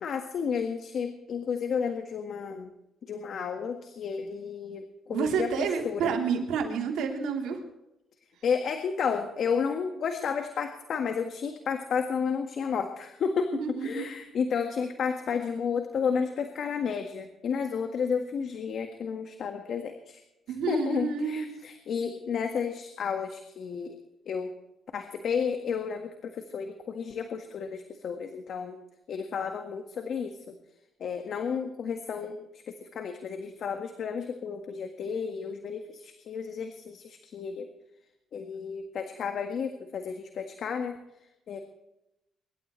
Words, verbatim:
Ah, sim, a gente, inclusive eu lembro de uma de uma aula que ele Você corrigia a teve? Pra postura. mim, pra mim não teve, não, viu? É, é que então, eu não gostava de participar, mas eu tinha que participar, senão eu não tinha nota. Uhum. Então eu tinha que participar de uma ou outra, pelo menos para ficar na média. E nas outras eu fingia que não estava presente. E nessas aulas que eu participei, eu lembro que o professor ele corrigia a postura das pessoas, então ele falava muito sobre isso. É, não correção especificamente, mas ele falava dos problemas que o aluno podia ter e os benefícios que os exercícios que ele, ele praticava ali, fazia a gente praticar, né? É,